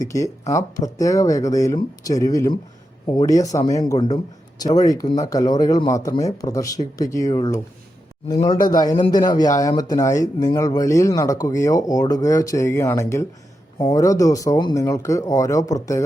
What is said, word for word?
വ്യക്തിക്ക് ആ പ്രത്യേക വേഗതയിലും ചെരിവിലും ഓടിയ സമയം കൊണ്ടും ചെലവഴിക്കുന്ന കലോറികൾ മാത്രമേ പ്രദർശിപ്പിക്കുകയുള്ളൂ. നിങ്ങളുടെ ദൈനംദിന വ്യായാമത്തിനായി നിങ്ങൾ വെളിയിൽ നടക്കുകയോ ഓടുകയോ ചെയ്യുകയാണെങ്കിൽ ഓരോ ദിവസവും നിങ്ങൾക്ക് ഓരോ പ്രത്യേക